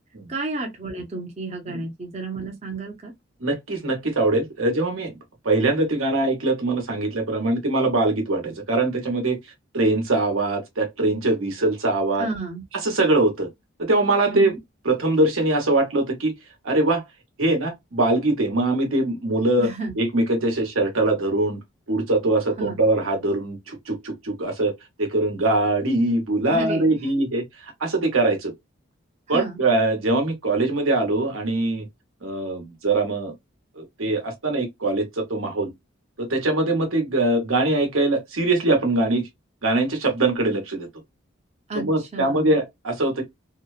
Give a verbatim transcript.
हं. काय आठवण आहे तुमची ह्या गाण्याची जरा मला सांगाल का? नक्कीच, नक्कीच आवडेल. अ, जेव्हा मी पहिल्यांदा ते गाणं ऐकलं तुम्हाला सांगितल्याप्रमाणे ते मला बालगीत वाटायचं. कारण त्याच्यामध्ये ट्रेनचा आवाज, त्या ट्रेनच्या व्हिसलचा आवाज हां. असं सगळं होतं. तर तेव्हा मला ते हं. प्रथमदर्शनी असं वाटलं होतं, की अरे वाह! हे ना बालगीत आहे. मग आम्ही ते मुलं एकमेकांच्या अशा शर्टाला धरून, पुढचा तो असा हां. तोंडावर हात धरून छुक, छुक, छुक, छुक असं ते करून गाडी बुला अरे वाह! रही है, असं ते करायचं. पण हां. अ, जेव्हा मी कॉलेजमध्ये आलो आणि अ, जरा मग ते असतं ना एक कॉलेजचा तो माहोल. तर त्याच्यामध्ये मग ते ग गाणी ऐकायला सिरियसली आपण गाणी गाण्यांच्या शब्दांकडे लक्ष देतो. तर मग अच्छा. त्यामध्ये असं होतं